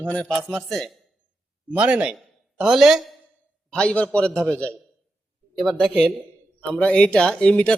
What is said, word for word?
ধনের পাঁচ মারছে, মারে নাই, তাহলে ভাই এবার পরের ধাপে যাই। এবার দেখেন আমরা এইটা এই মিটার